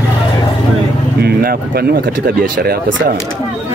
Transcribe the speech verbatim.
Mm, na kupanua katika biashara yako, sawa?